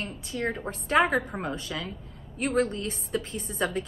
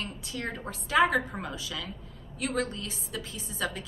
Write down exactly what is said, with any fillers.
tiered or staggered promotion, you release the pieces of the